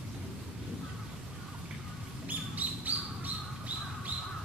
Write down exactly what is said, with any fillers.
(no speech)